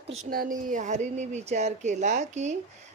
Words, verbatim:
कृष्णाने हरीने विचार केला की